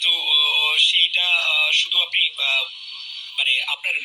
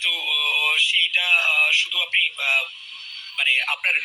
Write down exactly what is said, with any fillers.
তো সেইটা শুধু আপনি মানে আপনার